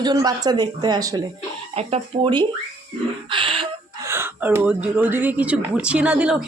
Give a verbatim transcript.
দুজন বাচ্চা দেখতে আসলে একটা পরি আর রোজ রোজকে কিছু গুছিয়ে না দিলেও